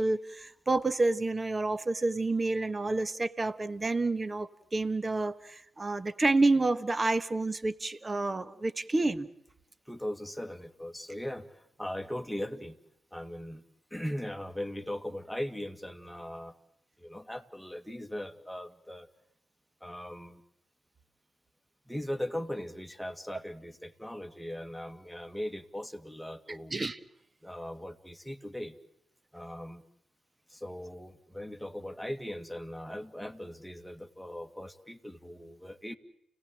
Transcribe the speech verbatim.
purposes, you know, your office's email and all is set up, and then, you know, came the uh, the trending of the iPhones, which uh, which came. two thousand seven it was. So yeah, uh, I totally agree. I mean, uh, when we talk about I B Ms and uh, you know Apple, these were uh, the um, these were the companies which have started this technology and um, uh, made it possible uh, to uh, what we see today. Um, so when we talk about I B Ms and uh, App- Apples, these were the uh, first people who were able